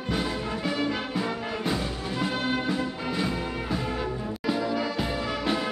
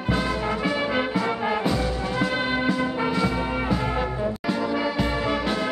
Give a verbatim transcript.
(no speech)